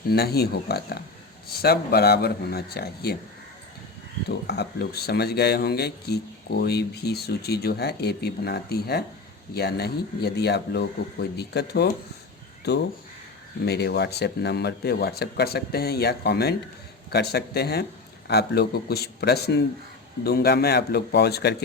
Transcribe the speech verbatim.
नहीं हो पाता, सब बराबर होना चाहिए। तो आप लोग समझ गए होंगे कि कोई भी सूची जो है एपी बनाती है या नहीं। यदि आप लोगों को कोई दिक्कत हो तो मेरे व्हाट्सएप नंबर पे व्हाट्सएप कर सकते हैं या कमेंट कर सकते हैं। आप लोगों को कुछ प्रश्न दूंगा मैं, आप लोग पॉज करके